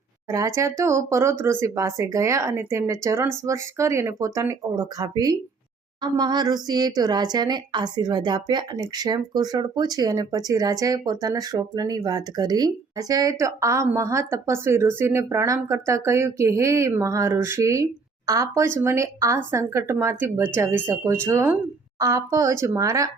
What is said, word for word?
રાજા તો પર્વત ઋષિ પાસે ગયા અને તેમને ચરણ સ્પર્શ કરી અને પોતાની ઓળખ આપી. આ મહાઋષિએ તો રાજાને આશીર્વાદ આપ્યા અને ક્ષેમ કુશળ પૂછી અને પછી રાજાએ પોતાના સ્વપ્નની વાત કરી. રાજાએ તો આ મહાતપસ્વી ઋષિને પ્રણામ કરતા કહ્યું કે હે મહાઋષિ, આપ જ મને આ સંકટમાંથી બચાવી શકો છો. આપ જ મારા